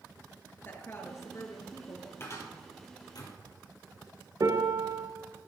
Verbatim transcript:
that crowd of suburban people.